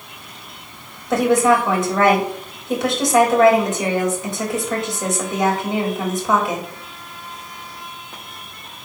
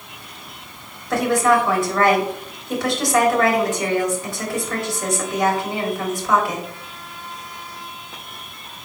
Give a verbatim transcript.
But he was not going to write. He pushed aside the writing materials and took his purchases of the afternoon from his pocket.